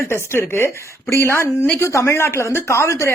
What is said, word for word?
Test இருக்கு. இப்படிலாம் இன்னைக்கும் தமிழ்நாட்டுல வந்து காவல்துறை